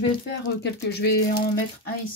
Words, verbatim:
Je vais faire quelques, je vais en mettre un ici.